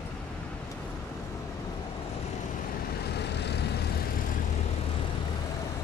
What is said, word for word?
(no speech)